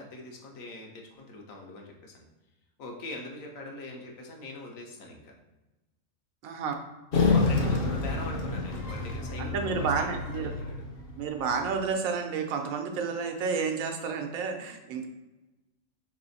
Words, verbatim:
అద్దెకి తీసుకొని తే తెచ్చుకొని తిరుగుతా ఉండు అని చెప్పేసని. ఓకే. ఎందుకు చెప్పాడులే అని చెప్పేసని నేను వదిలేసేసానింకా. ఆహా! మా ఫ్రెండ్‌తో కూడా బేరం ఆడుకున్నాను నేను. వాడి దగ్గర సైకిల్ అంటే మీరు వాడి బానే సైకిల్ మీరు తీసుకొని వెళ్ళాడు. మీరు బానే వదిలేసారండి. కొంతమంది పిల్లలైతే ఏం చేస్తారంటే ఇంక్